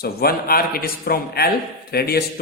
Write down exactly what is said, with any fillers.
So one arc, it is from L, radius to